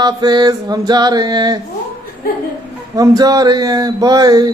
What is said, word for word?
हाफिज, हम जा रहे हैं, हम जा रहे हैं, बाय।